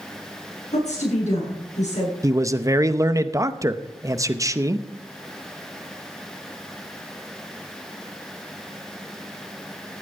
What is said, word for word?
What's to be done? He said. He was a very learned doctor, answered she.